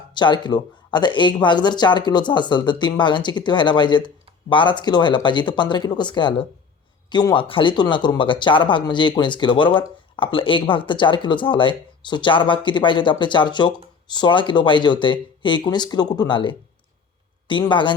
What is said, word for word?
चार किलो. आता एक भाग जर चार किलोचा असेल तर तीन भागांचे किती व्हायला पाहिजेत? बाराच किलो व्हायला पाहिजे. इथं पंधरा किलो कसं काय आलं? किंवा खाली तुलना करून बघा, चार भाग म्हणजे एकोणीस किलो बरोबर. आपलं एक भाग तर चार किलोचा आला आहे. सो चार भाग किती पाहिजे होते आपले? चार चौक सोळा किलो पाहिजे होते. हे एकोणीस किलो कुठून आले? तीन भागांचे